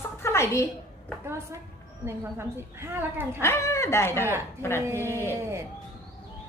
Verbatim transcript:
สักเท่าไหร่ดีก็สักหนึ่งสองสามสี่ห้าแล้วกันค่ะได้ได้ประเทศ